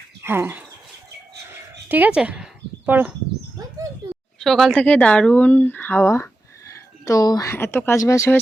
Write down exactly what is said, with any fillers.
হ্যাঁ ঠিক আছে পড়ো। সকাল থেকে দারুণ হাওয়া, তো এত কাজ বাজ হয়েছে